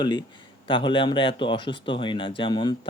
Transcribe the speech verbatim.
বলি তাহলে আমরা এত অসুস্থ হই না। যেমন